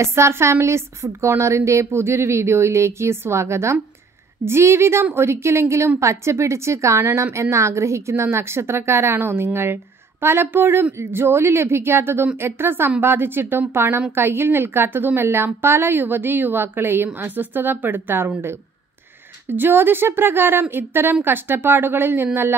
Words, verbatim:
S R families food കോർണറിന്റെ പുതിയൊരു വീഡിയോയിലേക്ക് സ്വാഗതം. ജീവിതം ഒരിക്കലെങ്കിലും പച്ചപിടിച്ച് കാണണം എന്നാഗ്രഹിക്കുന്ന നക്ഷത്രക്കാരാണോ നിങ്ങൾ? പലപ്പോഴും ജോലി ലഭിക്കാത്തതും എത്ര സമ്പാദിച്ചിട്ടും പണം കയ്യിൽ നിൽക്കാത്തതുമെല്ലാം പല യുവതീ യുവാക്കളെയും അസ്വസ്ഥതപ്പെടുത്താറുണ്ട്. ജ്യോതിഷപ്രകാരം ഇത്തരം കഷ്ടപ്പാടുകളിൽ നിന്നെല്ലാം